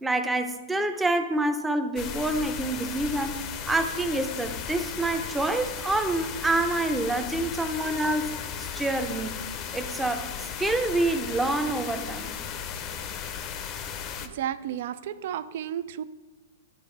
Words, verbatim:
Like I still check myself before making decision, asking is that this my choice or am I letting someone else steer me? It's a skill we learn over time. Exactly. After talking through